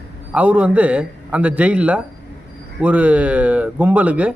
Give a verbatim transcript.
அவர் வந்து அந்த ஜெயிலில் ஒரு கும்பலுக்கு